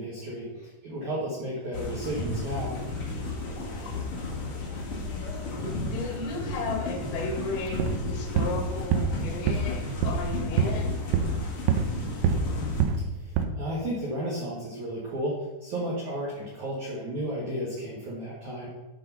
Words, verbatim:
history. It would help us make better decisions now. Do you have a favorite historical period? Are you in it? I think the Renaissance is really cool. So much art and culture and new ideas came from that time.